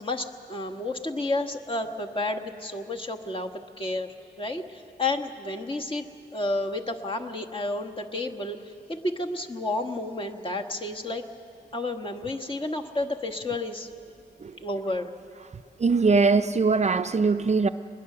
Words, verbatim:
must uh, most of the years are prepared with so much of love and care, right? And when we sit uh, with the family around the table, it becomes warm moment that says like our memories even after the festival is over. Yes, you are absolutely right.